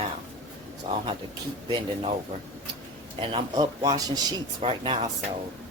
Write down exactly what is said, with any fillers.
down, so I don't have to keep bending over. And I'm up washing sheets right now, so